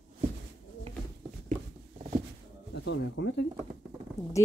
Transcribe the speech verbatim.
Attends, on a combien t'as dit?